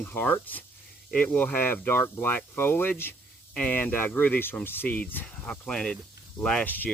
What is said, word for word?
hearts. It will have dark black foliage, and I grew these from seeds I planted last year.